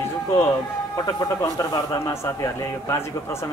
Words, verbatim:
हिजोको पटक पटक अन्तर्वार्तामा साथीहरूले यो बाजीको प्रसङ्ग